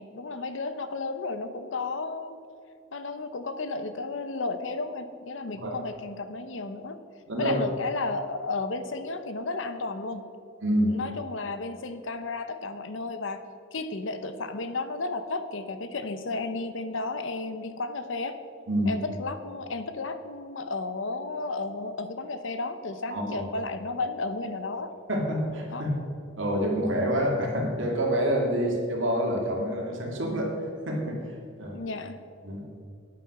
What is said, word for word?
Đúng là mấy đứa nó có lớn rồi nó cũng có nó, nó cũng có cái lợi cái lợi thế đúng không em, nghĩa là mình cũng không phải Vâng. kèm cặp nó nhiều nữa. Nó Với lại được đỡ. cái là ở, ở bên Sinh á thì nó rất là an toàn luôn. Ừ. Nói chung là bên Sinh camera tất cả mọi nơi, và cái tỷ lệ tội phạm bên đó nó rất là thấp. Kể cả cái chuyện ngày xưa em đi bên đó, em đi quán cà phê á, Ừ. em vứt lắc em vứt lắc ở ở ở cái quán cà phê đó từ sáng đến chiều qua Ồ. lại nó vẫn ở nguyên ở đó. Đó. Ồ, vậy cũng khỏe quá. Chứ có vẻ là đi Singapore là chọn ờ, sáng suốt đó. Dạ. Ừ.